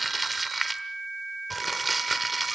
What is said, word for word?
(no speech)